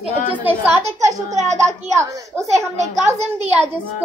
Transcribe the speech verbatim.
जिसने सादिक का शुक्र अदा किया उसे हमने काजिम दिया, जिसको